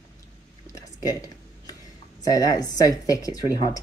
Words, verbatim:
That's good. So that is so thick, it's really hard to